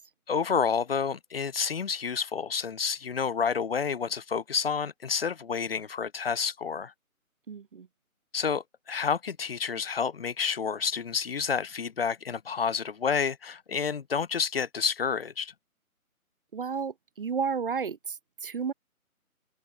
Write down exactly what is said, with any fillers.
Overall, though, it seems useful since you know right away what to focus on instead of waiting for a test score. Hmm. So, how could teachers help make sure students use that feedback in a positive way and don't just get discouraged? Well, you are right. Too